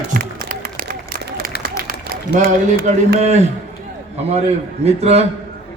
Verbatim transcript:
मैं अगली कड़ी में हमारे मित्र